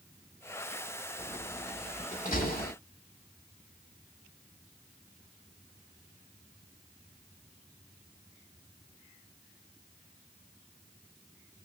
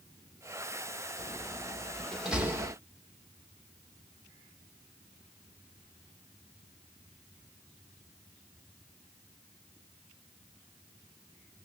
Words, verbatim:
(no speech)